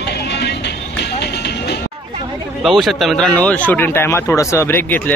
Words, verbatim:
बघू शकता मित्रांनो, शूटिंग टाइमात थोडंसं ब्रेक घेतले.